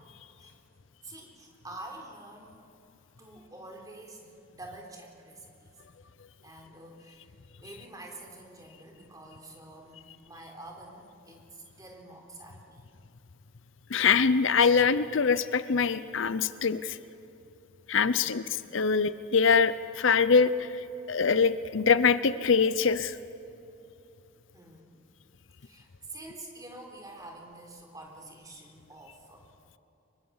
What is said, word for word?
See, I learned to always double check recipes and uh, maybe myself in general because um, my oven it still mocks at me. And I learned to respect my hamstrings. Hamstrings, uh, like they are fragile, uh, like dramatic creatures. Since you know we are having this conversation of uh,